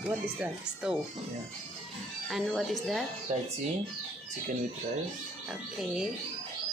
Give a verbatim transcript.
What is that? Stove. Yeah. And what is that? Tai chi, chicken with rice. Okay.